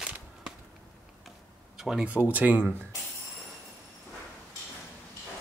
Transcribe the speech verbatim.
twenty fourteen.